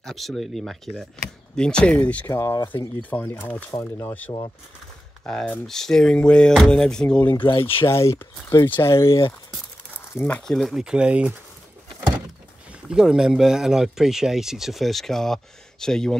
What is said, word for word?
absolutely immaculate. The interior of this car, I think you'd find it hard to find a nicer one. Um, steering wheel and everything all in great shape. Boot area, immaculately clean. You've got to remember, and I appreciate it's a first car, so you want